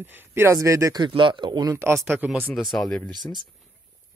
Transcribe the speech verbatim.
Biraz V D kırk ile onun az takılmasını da sağlayabilirsiniz.